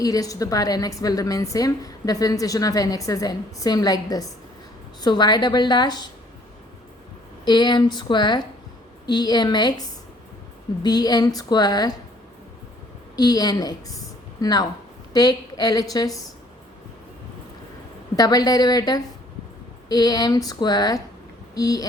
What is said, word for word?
e raised to the power nx will remain same. Differentiation of nx is n, same like this. So y double dash am square emx bn square enx. Now take L H S. Double derivative am square en